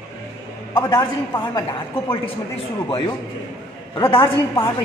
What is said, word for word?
अब दार्जिलिङ पहाडमा ढाँटको पोलिटिक्स मात्रै सुरु भयो र दार्जिलिङ पहाडमा